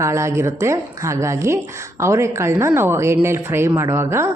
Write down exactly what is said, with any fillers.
ಕಾಳಾಗಿರುತ್ತೆ. ಹಾಗಾಗಿ ಅವರೆಕಾಳನ್ನ ನಾವು ಎಣ್ಣೆಲಿ ಫ್ರೈ ಮಾಡುವಾಗ